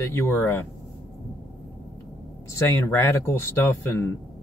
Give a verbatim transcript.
that you were uh, saying radical stuff and